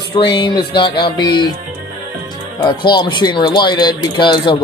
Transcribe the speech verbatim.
stream is not going to be uh, claw machine related because of the